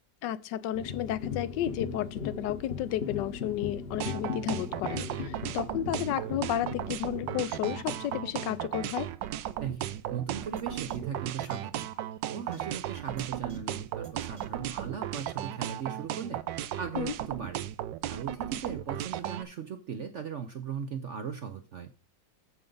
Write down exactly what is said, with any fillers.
আচ্ছা, তো অনেক সময় দেখা যায় কি যে পর্যটকরাও কিন্তু দেখবেন অংশ নিয়ে অনেক সময় দ্বিধাবোধ করেন। তখন তাদের আগ্রহ বাড়াতে কি ধরনের কৌশল সবচাইতে বেশি কার্যকর হয়? দেখেন, নতুন পরিবেশে দ্বিধা কিন্তু স্বাভাবিক। তো হাসি মুখে স্বাগত জানানো, তারপর সাধারণ আলাপ বা ছোট খেলা দিয়ে শুরু করলে আগ্রহ হুম। কিন্তু বাড়ে। আর অতিথিদের পছন্দ জানার সুযোগ দিলে তাদের অংশগ্রহণ কিন্তু আরো সহজ হয়।